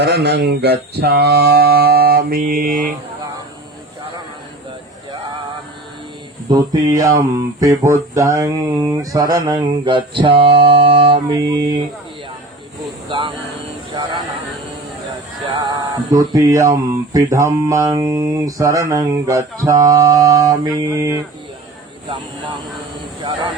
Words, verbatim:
शरणं गच्छामि द्वितीयंपि बुद्धं शरणं गच्छामि द्वितीयंपि धम्मं शरणं गच्छामि